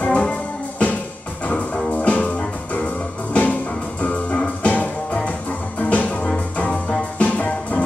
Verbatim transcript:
(no speech)